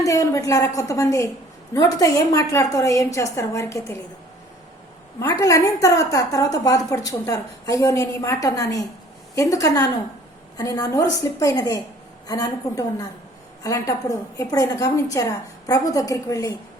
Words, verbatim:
దేవుని బిడ్డలారా, కొంతమంది నోటితో ఏం మాట్లాడతారో ఏం చేస్తారో వారికే తెలియదు. మాటలు అనిన తర్వాత తర్వాత బాధపడుచుకుంటారు. అయ్యో నేను ఈ మాట అన్నానే, ఎందుకన్నాను అని, నా నోరు స్లిప్ అయినదే అని అనుకుంటూ ఉన్నాను. అలాంటప్పుడు ఎప్పుడైనా గమనించారా? ప్రభు దగ్గరికి వెళ్ళి